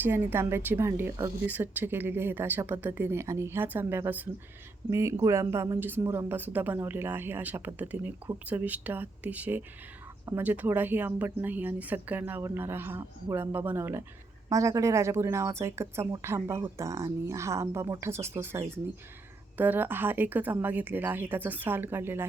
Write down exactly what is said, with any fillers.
आणि तांब्याची भांडी अगदी स्वच्छ केलेली आहेत अशा पद्धतीने. आणि ह्याच आंब्यापासून मी गुळांबा म्हणजेच मुरंबासुद्धा बनवलेला आहे अशा पद्धतीने. खूप चविष्ट, अतिशय म्हणजे थोडाही आंबट नाही आणि सगळ्यांना आवडणारा हा गुळांबा बनवला आहे. माझ्याकडे राजापुरी नावाचा एक कच्चा मोठा आंबा होता आणि हा आंबा मोठाच असतो साईजनी. तर हा एकच आंबा घेतलेला आहे, त्याचा साल काढलेला आहे.